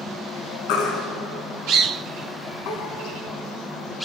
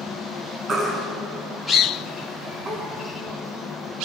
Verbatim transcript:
(no speech)